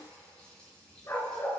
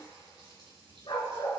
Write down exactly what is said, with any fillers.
(no speech)